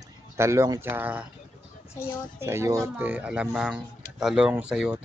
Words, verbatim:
talong, tsaka sayote, sayote, alamang, talong, sayote.